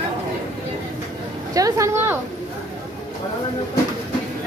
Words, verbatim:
चलो सानू आओ।